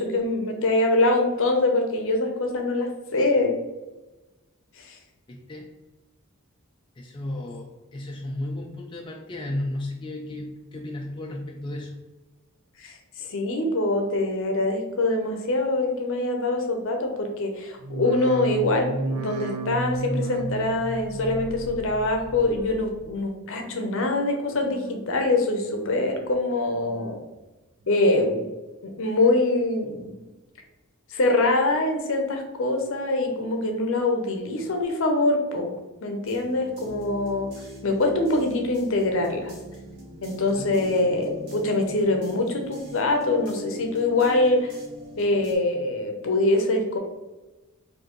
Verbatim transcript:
que me te había hablado entonces, porque yo esas cosas no las sé. ¿Viste? Eso, eso es un muy buen punto de partida. No, no sé qué, qué, qué opinas tú al respecto de eso. Sí, pues te agradezco demasiado el que me hayas dado esos datos porque uno igual, donde está siempre centrada en solamente su trabajo, yo no, no cacho nada de cosas digitales, soy súper como eh, muy cerrada en ciertas cosas y como que no las utilizo a mi favor, po, ¿me entiendes? Como me cuesta un poquitito integrarlas. Entonces, pucha, me sirven mucho tus datos. No sé si tú igual eh, pudieses